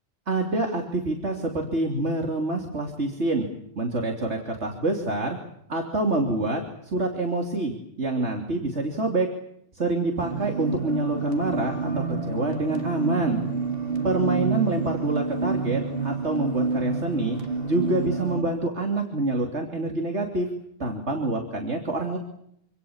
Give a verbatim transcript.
Ada aktivitas seperti meremas plastisin, mencoret-coret kertas besar, atau membuat surat emosi yang nanti bisa disobek. Sering dipakai untuk menyalurkan marah atau kecewa dengan aman. Permainan melempar bola ke target atau membuat karya seni juga bisa membantu anak menyalurkan energi negatif tanpa meluapkannya ke orang lain.